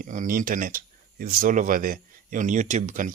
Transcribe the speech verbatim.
on internet. It's all over there. On YouTube you can